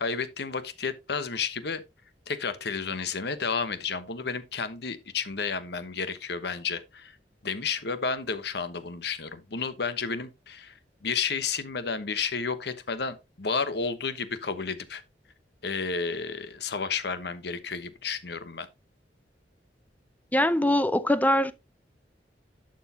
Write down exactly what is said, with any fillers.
kaybettiğim vakit yetmezmiş gibi tekrar televizyon izlemeye devam edeceğim. Bunu benim kendi içimde yenmem gerekiyor bence demiş ve ben de şu anda bunu düşünüyorum. Bunu bence benim bir şey silmeden, bir şey yok etmeden var olduğu gibi kabul edip eee, savaş vermem gerekiyor gibi düşünüyorum ben. Yani bu o kadar